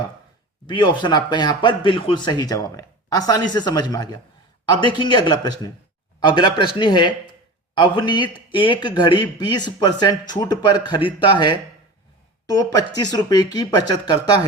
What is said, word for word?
B option आपका यहां पर बिल्कुल सही जवाब है। आसानी से समझ में आ गया। अब देखेंगे अगला प्रश्न। अगला प्रश्न है, अवनीत एक घड़ी बीस परसेंट छूट पर खरीदता है तो पच्चीस रुपए की बचत करता है।